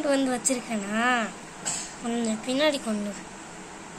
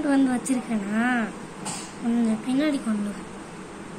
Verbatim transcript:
வந்து வச்சிருக்கேனா பின்னாடி கொண்டு